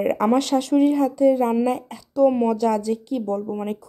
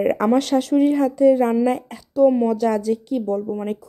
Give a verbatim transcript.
আমার শাশুড়ির হাতের রান্না এত মজা যে কি বলবো, মানে